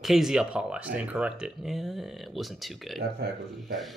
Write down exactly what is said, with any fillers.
K Z Apollo, I stand corrected. Yeah, it wasn't too good. That pack was that